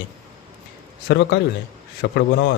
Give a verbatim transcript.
સર્વ કાર્યોને સફળ બનાવવા